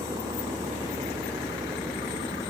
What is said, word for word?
(no speech)